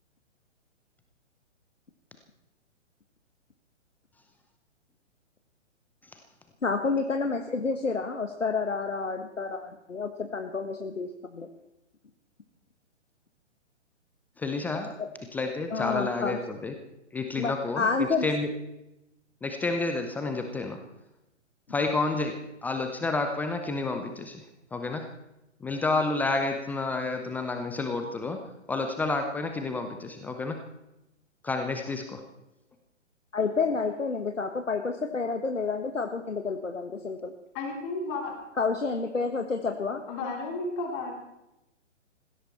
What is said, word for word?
నాకు మీకన్నా మెసేజ్ చేసిరా వస్తారా రారా ఆడతారా అని ఒకసారి కన్ఫర్మేషన్ తీసుకోండి. ఫెలిషా ఇట్లయితే ఆ, చాలా లాగ్ ఆ. అవుతుంది. ఇట్లా but ఇవ్వకు. Next answers time next ఏం చేయాలి తెలుసా? నేను చెప్తాను. ఫైవ్ కౌంట్ చేయి. వాళ్ళు వచ్చినా రాకపోయినా కిందికి పంపించేసి, ఓకేనా? మిగతా వాళ్ళు ల్యాగ్ అవుతున్నా అవుతున్నా నాకు మెసేజ్ కొడుతురు. వాళ్ళు వచ్చినా రాకపోయినా కిందికి పంపించేసి, ఓకేనా? కానీ నెక్స్ట్ తీసుకో. అయిపోయింది అయిపోయింది ఇంకా చాకు పైకి వస్తే పేరు అయితే లేదంటే చాకు కిందకి వెళ్ళిపోదు అంతే సింపుల్. I think వా- కౌశి ఎన్ని పేర్స్ వచ్చాయి చెప్పవా? వరుణ్ ఇంకా వా-